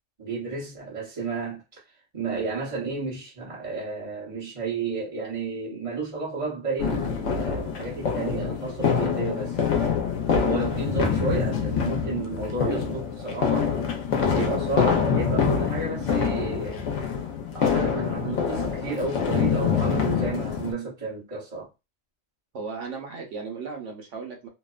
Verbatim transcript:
بيدرسها بس ما ما يعني مثلًا إيه مش آآ مش هي يعني ما لوش علاقة بقى بباقي الحاجات التانية الخاصة بالمادية بس، هو لو في نظام شوية عشان ممكن الموضوع يضبط الصراحة، بس يبقى صعب يبقى كل حاجة بس أعتقد هتختصر كتير أوي في الطريق لو عملته زي ما الهندسة بتعمل كده الصراحة. هو أنا معاك، يعني لأ، أنا مش هاقول لك